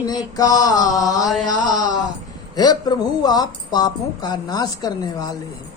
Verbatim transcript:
ने काया। हे प्रभु, आप पापों का नाश करने वाले हैं।